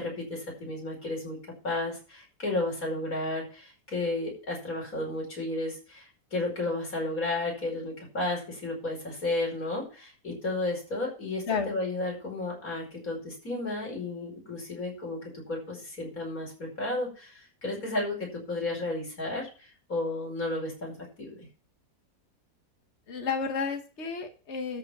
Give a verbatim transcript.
Te repites a ti misma que eres muy capaz, que lo vas a lograr, que has trabajado mucho y eres que lo que lo vas a lograr, que eres muy capaz, que sí lo puedes hacer, ¿no? Y todo esto, y esto te Claro. va a ayudar como a que tu autoestima, e inclusive como que tu cuerpo se sienta más preparado. ¿Crees que es algo que tú podrías realizar o no lo ves tan factible? La verdad es que, eh